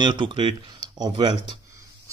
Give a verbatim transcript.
to create of wealth.